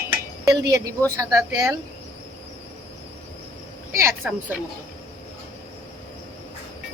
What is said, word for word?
তেল দিয়ে দিব, সাদা তেল এক চামচের মতো।